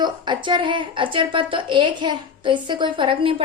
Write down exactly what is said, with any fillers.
तो अचर है, अचर पद तो एक है, तो इससे कोई फर्क नहीं पड़ता।